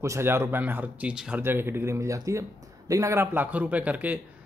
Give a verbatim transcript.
कुछ हज़ार रुपए में हर चीज़ हर जगह की डिग्री मिल जाती है। लेकिन अगर आप लाखों रुपए करके